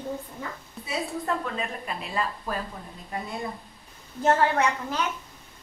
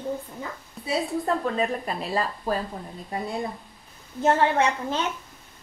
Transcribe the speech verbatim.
dulce, ¿no? Si ustedes gustan ponerle canela, pueden ponerle canela. Yo no le voy a poner.